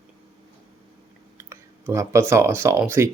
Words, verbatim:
ดูครับปสสองสี่